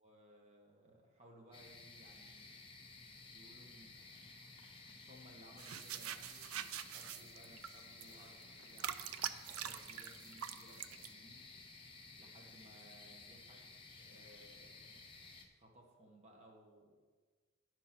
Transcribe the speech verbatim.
وحاولوا بقى إيه يعني يقولوا إن مش هم اللي عملوا كده يعني، وخدوا بقى نفسهم وقعدوا يعني فترة كبيرة سنين كبيرة سنين لحد ما في حد آه، خطفهم بقى و-